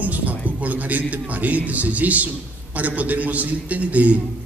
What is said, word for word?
Vamos colocar entre parênteses isso para podermos entender